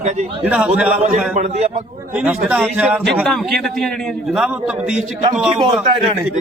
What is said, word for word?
ਜਿਹੜਾ ਹਥਿਆਰ ਜਿਹੜੀ ਬਣਦੀ ਆਪਾਂ ਧਮਕੀਆਂ ਦਿੱਤੀਆਂ ਜਿਹੜੀਆਂ ਜਨਾਬ ਤਬਦੀਸ਼ ਚ ਕਿਉਂ ਬੋਲਦਾ ਇਹਨਾਂ ਨੇ